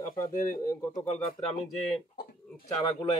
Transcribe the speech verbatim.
আপনাদের গতকাল রাত্রে আমি যে চারাগুলো